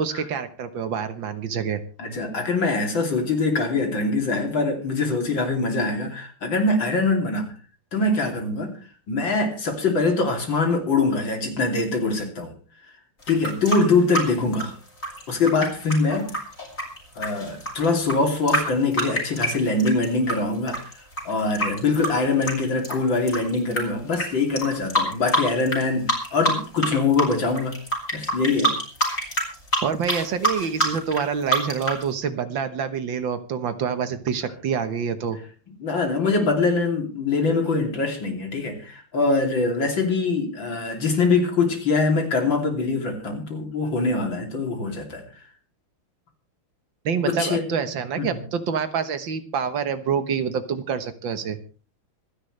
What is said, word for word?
उसके कैरेक्टर पे हो आयरन मैन की जगह। अच्छा, अगर मैं ऐसा सोचूं तो ये काफी अतरंगी सा है, पर मुझे सोच के काफी मजा आएगा। अगर मैं आयरन मैन बना तो मैं क्या करूंगा। मैं सबसे पहले तो आसमान में उड़ूंगा, चाहे जितना देर तक उड़ सकता हूँ। ठीक है, दूर दूर तक देखूंगा। उसके बाद फिर मैं अ, थोड़ा सो ऑफ सो ऑफ करने के लिए अच्छी खासी लैंडिंग वैंडिंग करवाऊंगा, और बिल्कुल आयरन मैन की तरह कूल वाली लैंडिंग करूंगा। बस यही करना चाहता हूँ। बाकी आयरन मैन और कुछ लोगों को बचाऊंगा, बस यही है। और भाई ऐसा नहीं है कि किसी से तुम्हारा लड़ाई झगड़ा हो तो उससे बदला अदला भी ले लो, अब तो मतलब तुम्हारे पास इतनी शक्ति आ गई है तो। ना ना, मुझे बदले लेने लेने में कोई इंटरेस्ट नहीं है, ठीक है। और वैसे भी अ, जिसने भी कुछ किया है, मैं कर्मा पे बिलीव रखता हूँ, तो वो होने वाला है, तो वो हो जाता है नहीं मतलब कुछ। अब तो ऐसा है ना कि अब हम्म, तो तुम्हारे पास ऐसी पावर है ब्रो की मतलब तुम कर सकते हो ऐसे।